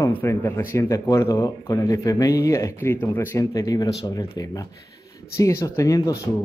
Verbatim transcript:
frente al reciente acuerdo con el F M I, ha escrito un reciente libro sobre el tema. Sigue sosteniendo su